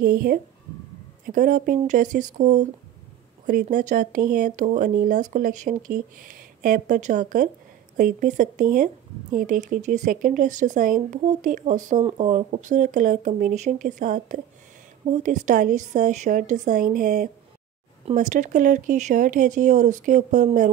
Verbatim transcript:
यही है। अगर आप इन ड्रेसेस को ख़रीदना चाहती हैं तो अनीलास कलेक्शन की ऐप पर जाकर ख़रीद भी सकती हैं। ये देख लीजिए सेकंड ड्रेस डिज़ाइन बहुत ही ऑसम और ख़ूबसूरत कलर कम्बिनेशन के साथ बहुत ही स्टाइलिश सा शर्ट डिज़ाइन है। मस्टर्ड कलर की शर्ट है जी और उसके ऊपर मैरून